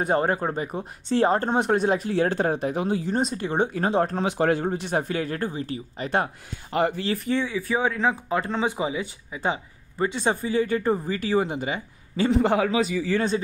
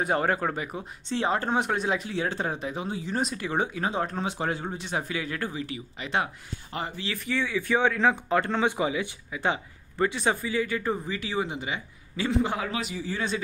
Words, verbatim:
ಅವರೇ ಕೊಡಬೇಕು. C autonomous ಕಾಲೇಜಲ್ಲಿ ಆ್ಯಕ್ಚುಲಿ ಎರಡು ಥರ ಇರುತ್ತೆ ಆಯಿತಾ, ಒಂದು ಯೂನಿವರ್ಸಿಟಿಗಳು, ಇನ್ನೊಂದು autonomous ಕಾಲೇಜ್ಗಳು which is affiliated to V T U ಆಯಿತಾ. If you if you are in a autonomous college ಆಯಿತಾ which is affiliated to V T U ಅಂತಂದರೆ ನಿಮ್ಗೆ ಆಲ್ಮೋಸ್ಟ್ ಯೂನಿವರ್ಸಿಟಿ